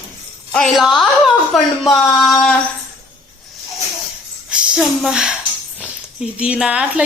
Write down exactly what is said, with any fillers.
ఇలా పండుమా ఇది నాట్ల